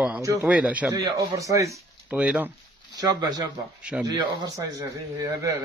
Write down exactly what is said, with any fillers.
طويلة شابة. جاية اوفر سايز طويلة. شابة شابة. شابة. جاية اوفر سايز هذه هذا